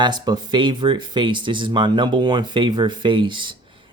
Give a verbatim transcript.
Last but favorite face. This is my number one favorite face.